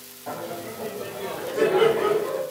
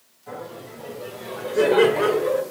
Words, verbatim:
(no speech)